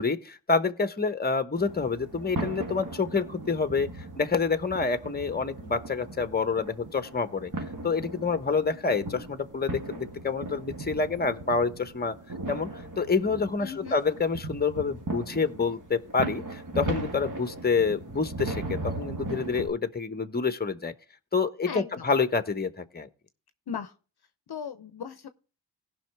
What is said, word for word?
করি, তাদেরকে আসলে আ বুঝাতে হবে যে তুমি এটা নিলে তোমার চোখের ক্ষতি হবে। দেখা যায় দেখো না এখন এই অনেক বাচ্চা-কাচ্চা বড়রা দেখো চশমা পড়ে। তো এটা কি তোমার ভালো দেখায়? চশমাটা পড়লে দেখতে দেখতে কেমন একটা বিচ্ছিরি লাগে না? আর পাওয়ারি চশমা কেমন? তো এইভাবে যখন হু, আসলে হু। তাদেরকে আমি সুন্দরভাবে বুঝিয়ে বলতে পারি, তখন কিন্তু তারা বুঝতে বুঝতে শেখে। তখন কিন্তু ধীরে, ধীরে ওইটা থেকে কিন্তু দূরে সরে যায়। তো এটা একটা একদম। ভালোই কাজে দিয়ে থাকে আরকি। বাহ! তো বাচা